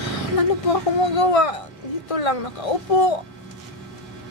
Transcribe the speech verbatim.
Ano po ako magawa? Dito lang nakaupo.